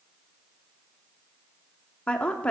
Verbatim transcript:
I ought